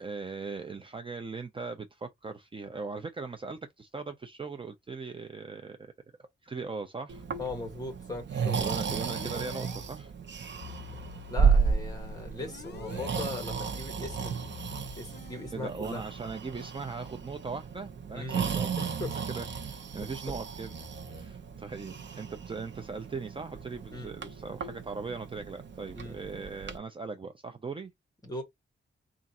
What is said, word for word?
آه، الحاجة اللي انت بتفكر فيها، او على فكرة لما سألتك تستخدم في الشغل قلت لي آه، قلت لي اه صح. اه مظبوط ساعة الشغل. يبقى انا يبقى انا كده ليا نقطة صح. لا هي لسه، هو النقطة لما تجيب الاسم، اسم تجيب اسمها كده وانا كلها. عشان اجيب اسمها هاخد نقطة واحدة، يبقى انا كده مم. نقطة كده. مفيش نقط كده. طيب انت بت... انت سألتني صح، قلت لي بت... مم. بتستخدم حاجة عربية، انا قلت لك لا. طيب مم. آه، انا اسألك بقى صح، دوري. دول